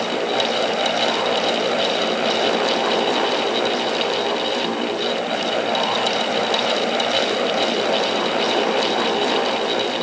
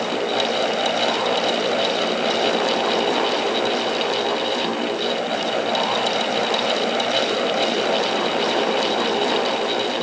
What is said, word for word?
(no speech)